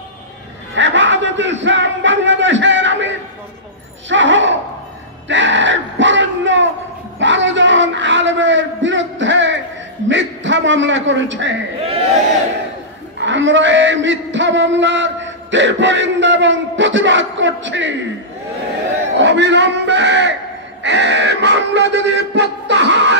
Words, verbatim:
হেফাজত ইসলাম বাংলাদেশের আমির সহ দেড় বরেণ্য বারো জন আলেমের বিরুদ্ধে মিথ্যা মামলা করেছে। আমরা এই মিথ্যা মামলার তীব্র নিন্দা এবং প্রতিবাদ করছি। অবিলম্বে এই মামলা যদি প্রত্যাহার